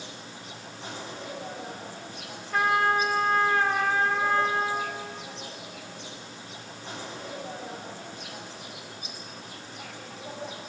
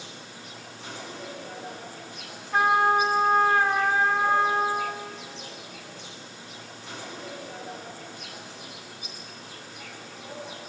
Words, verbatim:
(no speech)